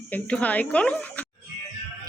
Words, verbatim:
একটু হাই করো।